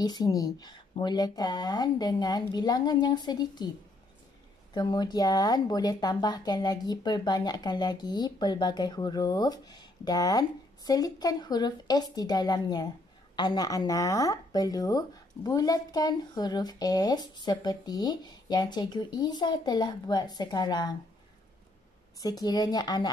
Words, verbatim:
Di sini, mulakan dengan bilangan yang sedikit. Kemudian boleh tambahkan lagi, perbanyakkan lagi pelbagai huruf dan selitkan huruf S di dalamnya. Anak-anak perlu bulatkan huruf S seperti yang Cikgu Iza telah buat sekarang. Sekiranya anak